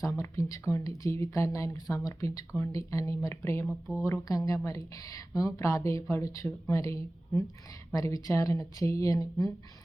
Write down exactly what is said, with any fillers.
సమర్పించుకోండి, జీవితాన్ని ఆయనకి సమర్పించుకోండి అని మరి ప్రేమపూర్వకంగా మరి ప్రాధేయపడుచు మరి మరి విచారణ చెయ్యని